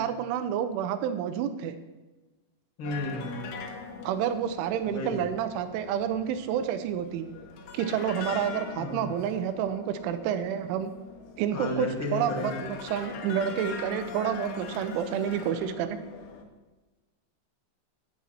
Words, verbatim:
चार पांच लोग वहां पे मौजूद थे। अगर वो सारे मिलकर लड़ना चाहते, अगर उनकी सोच ऐसी होती कि चलो हमारा अगर खात्मा होना ही है तो हम कुछ करते हैं, हम इनको कुछ थोड़ा बहुत नुकसान लड़के ही करें, थोड़ा बहुत नुकसान पहुंचाने की कोशिश करें,